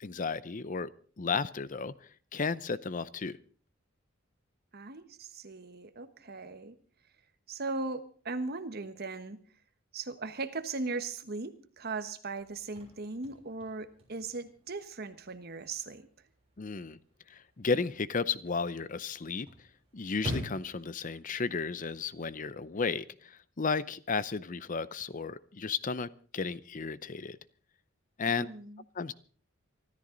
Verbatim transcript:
Anxiety or laughter, though, can set them off too. I see. Okay. So I'm wondering then, so are hiccups in your sleep caused by the same thing, or is it different when you're asleep? Mm. Getting hiccups while you're asleep usually comes from the same triggers as when you're awake, like acid reflux or your stomach getting irritated. And Hmm. sometimes